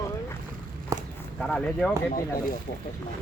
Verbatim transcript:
તારા લેજે હો કેપી ને ફોકસ માં